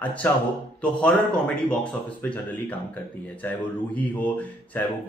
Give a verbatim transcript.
अच्छा हो तो हॉरर कॉमेडी बॉक्स ऑफिस पे जनरली काम करती है, चाहे वो रूही हो, चाहे वो